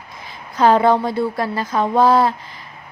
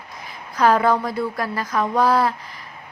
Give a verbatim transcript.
ค่ะเรามาดูกันนะคะว่า